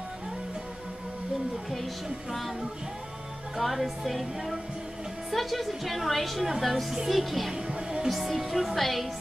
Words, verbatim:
Vindication from God as Savior. Such is the generation of those who seek Him, who seek your face,